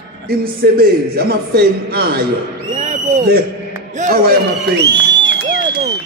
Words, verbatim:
imsebenzi amafame ayo yebo awaya amafame